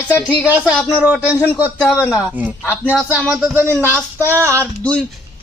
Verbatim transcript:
আচ্ছা ঠিক আছে, আপনার ও টেনশন করতে হবে না। আপনি আছে আমাদের জন্য নাস্তা আর দুই